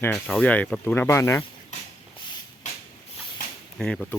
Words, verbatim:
เนี่ยเสาใหญ่ประตูหน้าบ้านนะนี่ประตู